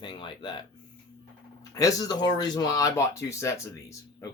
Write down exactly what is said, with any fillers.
anything like that. This is the whole reason why I bought two sets of these. Okay.